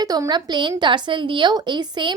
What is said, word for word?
তোমরা plane tassel দিয়েও এই সেম